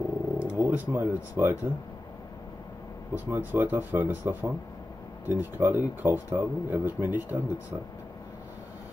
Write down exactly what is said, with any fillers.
Wo ist meine zweite? Wo ist mein zweiter Furnace davon, den ich gerade gekauft habe? Er wird mir nicht angezeigt.